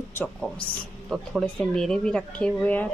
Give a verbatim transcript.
Chocos, तो थोड़े से मेरे भी रखे हुए हैं।